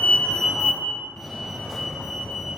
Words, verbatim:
(no speech)